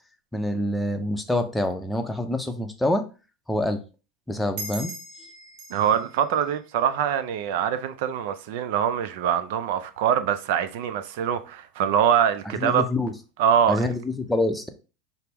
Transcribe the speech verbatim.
من المستوى بتاعه، يعني هو كان حاطط نفسه في مستوى هو قل بسببه، فاهم؟ هو الفترة دي بصراحة يعني عارف انت الممثلين اللي هو مش بيبقى عندهم افكار بس عايزين يمثلوا، فاللي هو عايزين الكتابة ياخدوا ب... فلوس، اه عايزين ياخدوا فلوس وخلاص يعني.